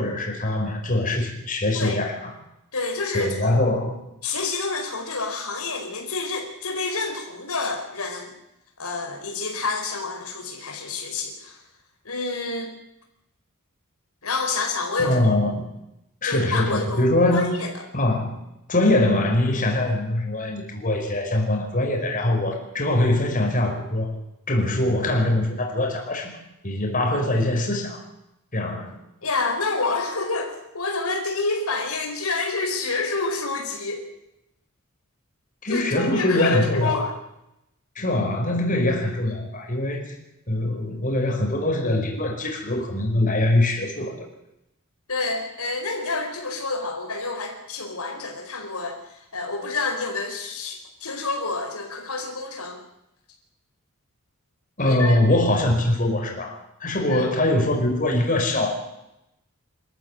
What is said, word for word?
或者是他们做的事情学习一点啊。对，就对，是然后学习都是从这个行业里面最认最被认同的人，呃，以及他相关的书籍开始学习。嗯，然后我想想，我有什么嗯，就是是的，是的，比看过有如说专业的，啊，专业的嘛，你想象比如说你读过一些相关的专业的，然后我之后可以分享一下，比如说这本书我看了这本书它主要讲了什么，以及八分的一些思想，这样的。呀，那我我怎么第一反应居然是学术书籍？其实学术书也很重要啊。是吧？那这个也很重要的吧？因为呃，我感觉很多东西的理论基础有可能都来源于学术的。对，呃，那你要这么说的话，我感觉我还挺完整的看过。呃，我不知道你有没有听说过这个可靠性工程？呃，我好像听说过，是吧？他是不，他嗯，有说，比如说一个小